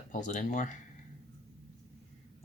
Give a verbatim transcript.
Pulls it in more.